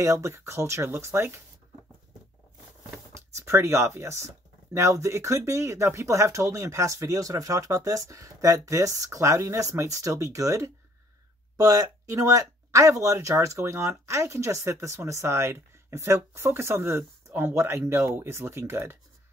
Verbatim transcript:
failed culture looks like. It's pretty obvious. Now, it could be, now people have told me in past videos when I've talked about this, that this cloudiness might still be good. But, you know what? I have a lot of jars going on. I can just set this one aside and fo focus on the on what I know is looking good.